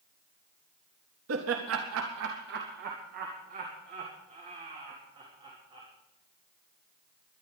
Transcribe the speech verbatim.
(no speech)